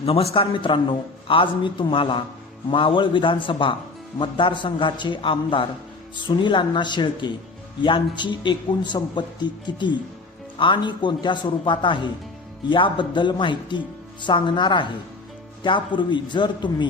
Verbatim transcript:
नमस्कार मित्रांनो, आज मी तुम्हाला मावळ विधानसभा मतदारसंघाचे आमदार सुनील अण्णा शेळके यांची एकूण संपत्ती किती आणि कोणत्या स्वरूपात आहे याबद्दल माहिती सांगणार आहे। त्यापूर्वी जर तुम्ही